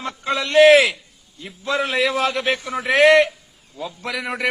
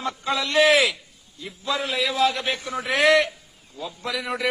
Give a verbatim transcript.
ಮಕ್ಕಳಲ್ಲಿ ಇಬ್ಬರು ಲಯವಾಗಬೇಕು ನೋಡ್ರಿ, ಒಬ್ಬರೇ ನೋಡ್ರಿ